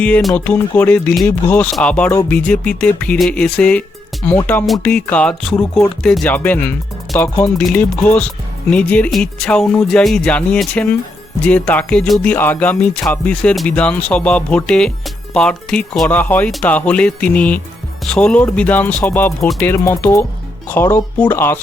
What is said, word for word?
নতুন করে দিলীপ ঘোষ আবারও বিজেপিতে ফিরে এসে মোটামুটি কাজ শুরু করতে যাবেন, তখন দিলীপ ঘোষ নিজের ইচ্ছা অনুযায়ী জানিয়েছেন যে তাকে যদি আগামী ছাব্বিশের বিধানসভা ভোটে প্রার্থী করা হয় তাহলে তিনি ষোলোর বিধানসভা ভোটের মতো খড়গপুর আসন